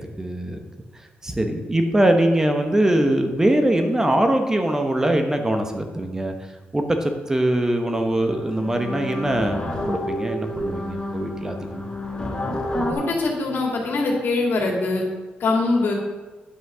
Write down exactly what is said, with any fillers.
இருக்கு, இருக்கு. சரி. இப்ப நீங்க வந்து வேற என்ன ஆரோக்கிய உணவுல என்ன கவனம் செலுத்துவீங்க? ஊட்டச்சத்து உணவு இந்த மாரினா என்ன குடுப்பீங்க? என்ன பண்ணுவீங்க உங்க வீட்ல அதிகமா? ஊட்டச்சத்து உணவு பார்த்தீங்கன்னா, இந்த கேழ்வரகு, கம்பு